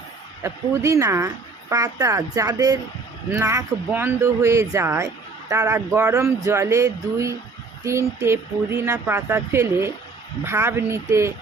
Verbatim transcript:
পুদিনা পাতা যাদের নাক বন্ধ হয়ে যায় তারা গরম জলে দুই তিনটে পুদিনা পাতা ফেলে ভাপ নিতে